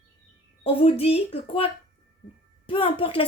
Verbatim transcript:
On vous dit que quoi, peu importe la